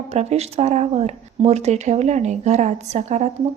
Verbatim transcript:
प्रवेशद्वारावर मूर्ती ठेवल्याने घरात सकारात्मक